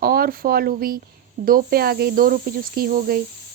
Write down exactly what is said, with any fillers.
और फॉल हुई, दो पे आ गई, दो रुपीज उसकी हो गई।